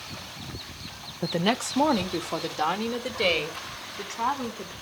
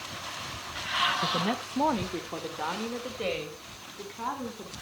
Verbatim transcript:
But the next morning, before the dawning of the day, the traveling